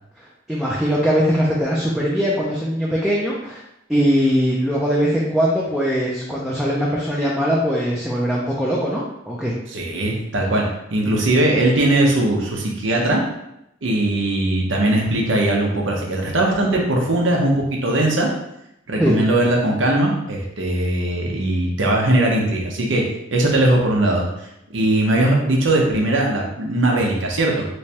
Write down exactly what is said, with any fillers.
Imagino que a veces lo atenderán súper bien cuando es el niño pequeño y luego de vez en cuando, pues cuando sale una personalidad mala, pues se volverá un poco loco, ¿no? ¿O qué? Sí, tal cual. Inclusive él tiene su, su psiquiatra y también explica y habla un poco de la psiquiatra. Está bastante profunda, es un poquito densa. Sí. Recomiendo verla con calma, este, y te va a generar intriga. Así que eso te lo dejo por un lado. Y me habías dicho de primera la- una bélica, ¿cierto?